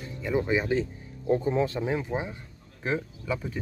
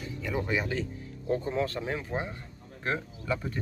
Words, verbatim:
Et alors regardez, on commence à même voir que la petite